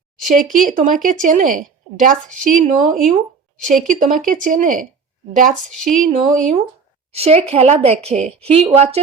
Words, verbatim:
সে কি তোমাকে চেনে? Does she no you? সে কি তোমাকে চেনে? Does she no you? সে খেলা দেখে। He watches